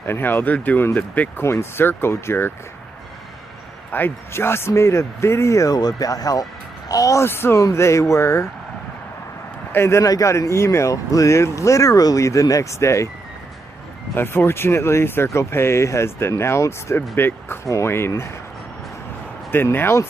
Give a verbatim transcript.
and how they're doing the Bitcoin circle jerk. I just made a video about how awesome they were. And then I got an email literally the next day. Unfortunately, CirclePay has denounced Bitcoin. Denounced